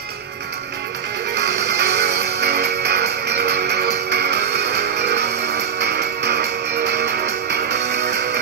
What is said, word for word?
(no speech)